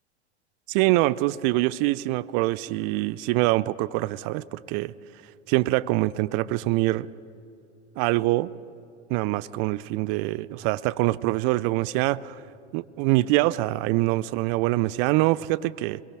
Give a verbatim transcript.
Sí, no, entonces te digo, yo sí, sí me acuerdo y sí, sí me daba un poco de coraje, ¿sabes? Porque siempre era como intentar presumir algo, nada más con el fin de, o sea, hasta con los profesores. Luego me decía, "Ah, mi tía, o sea, ahí no solo mi abuela, me decía, ah, no, fíjate que